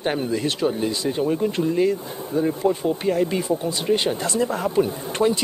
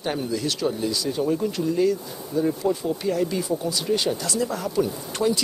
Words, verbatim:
time in the history of the legislation, we're going to lay the report for P I B for consideration. It has never happened. twenty